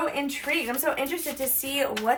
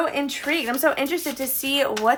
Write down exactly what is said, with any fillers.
intrigued. I'm so interested to see what